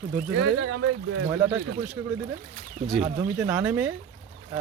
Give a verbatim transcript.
ধৈর্য ধরে ময়লাটা একটু পরিষ্কার করে দেবেন। আর জমিতে না নেমে